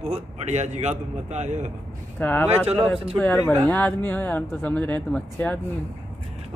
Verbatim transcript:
बहुत बढ़िया जगह तुम बताए हो। क्या बात कर रहे हो, तुम तो यार बढ़िया आदमी हो यार, हम तो समझ रहे हैं तुम अच्छे आदमी हो।